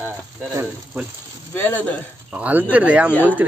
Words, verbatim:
ಅಲ್ತಿರ್ರಿ ಯಾ ಮೂಲ್ತಿರಿ